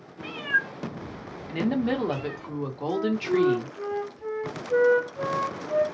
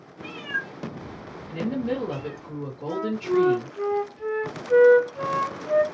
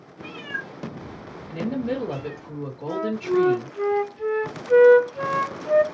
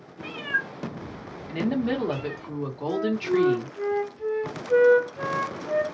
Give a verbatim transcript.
And in the middle of it grew a golden tree.